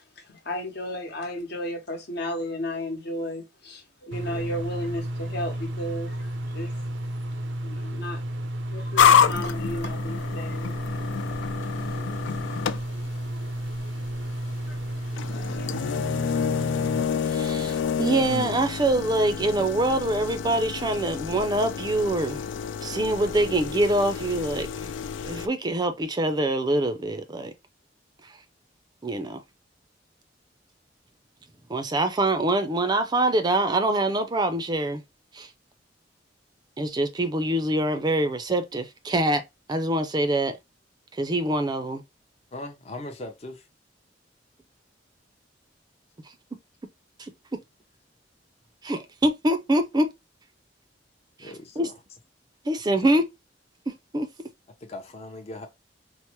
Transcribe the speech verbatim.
I enjoy I enjoy your personality, and I enjoy, you know, your willingness to help, because it's not it's not common, you know, these days. Yeah, I feel like in a world where everybody's trying to one up you or seeing what they can get off you, like if we could help each other a little bit, like, you know. Once I find when when I find it, I, I don't have no problem sharing. It's just people usually aren't very receptive. Cat, I just want to say that, because he one of them. Huh? I'm receptive. he, he said, hmm? I think I finally got